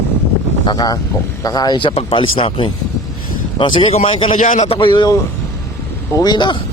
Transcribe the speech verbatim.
Kaka, kakain siya pagpalis na ako eh. O, sige, kumain ka na dyan at ako yung uwi na.